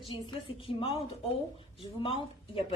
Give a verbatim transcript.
jeans là, c'est qu'il monte haut. Je vous montre, il y a pas